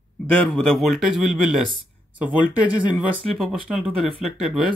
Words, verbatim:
there the voltage will be less. So voltage is inversely proportional to the reflected waves.